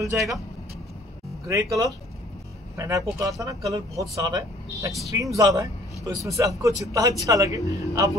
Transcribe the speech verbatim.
मिल जाएगा grey colour. मैंने आपको कहा था ना कलर बहुत सारा है, एक्सट्रीम ज्यादा है, तो इसमें से आपको जितना अच्छा लगे आप